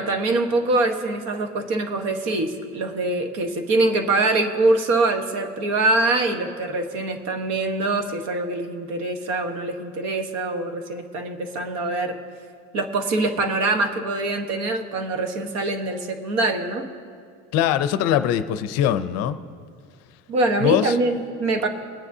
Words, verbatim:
También un poco es en esas dos cuestiones que vos decís, los de que se tienen que pagar el curso al ser privada y los que recién están viendo si es algo que les interesa o no les interesa, o recién están empezando a ver los posibles panoramas que podrían tener cuando recién salen del secundario, ¿no? Claro, es otra la predisposición, ¿no? Bueno, a mí ¿Vos? también me